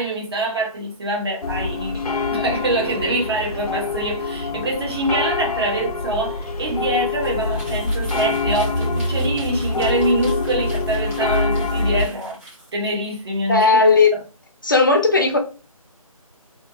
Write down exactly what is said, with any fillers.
Non mi sta da parte e disse vabbè fai quello che devi fare, poi passo io. E questo cinghialone attraversò e dietro avevamo attento sette otto cucciolini di cinghiale minuscoli che attraversavano tutti dietro, tenerissimi. Belli, sono molto pericolosi.